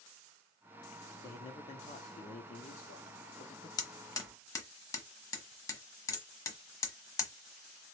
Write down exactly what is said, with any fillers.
They had never been taught to do anything useful, but they couldn't.